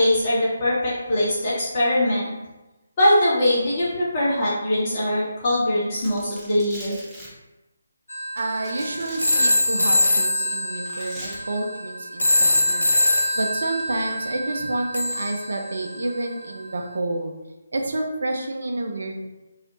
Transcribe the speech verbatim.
cafes are the perfect place to experiment. By the way, do you prefer hot drinks or cold drinks most of the year? I usually stick to hot drinks in winter and cold drinks in summer. But sometimes I just want an iced latte even in the cold. It's refreshing in a weird way.